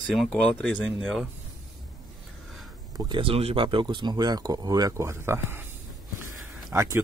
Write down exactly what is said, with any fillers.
Sem uma cola três M nela, porque essa junta de papel costuma roer a, roer a corda, tá? Aqui eu